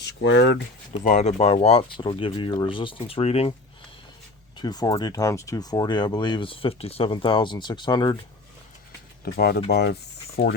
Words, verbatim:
squared divided by watts, it'll give you your resistance reading. two forty times two forty, I believe, is fifty-seven thousand six hundred divided by forty.